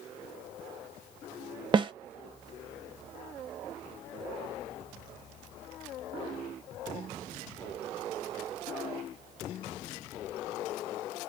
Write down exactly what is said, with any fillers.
(no speech)